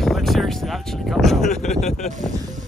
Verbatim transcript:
Like seriously, actually, come down.